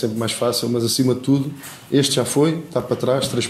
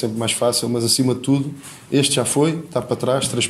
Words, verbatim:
sempre mais fácil, mas acima de tudo, este já foi, está para trás, três